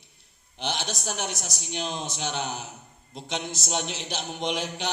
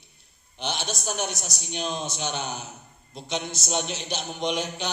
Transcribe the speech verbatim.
Uh, ada standarisasinya sekarang. Bukan selanjutnya tidak membolehkan